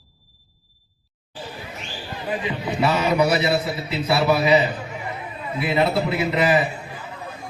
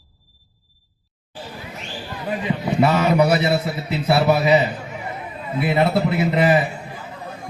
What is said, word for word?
நாகர் மகாஜன சங்கத்தின் சார்பாக இங்கே நடத்தப்படுகின்ற